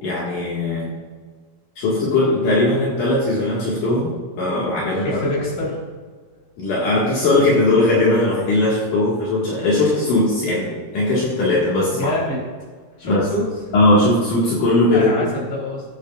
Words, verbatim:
يعني شفت كل تقريبا الثلاث سيزونات شفتهم، عجبني شفت قوي. ديكستر؟ لا انا كنت لسه اقول لك ان دول غالبا الوحيدين اللي انا شفتهم. ما شفتش، شفت سوتس يعني، يعني كده شفت ثلاثه بس. ما جامد. شفت بس سوتس؟ اه شفت سوتس كله انا كده. عايز ابدا اصلا.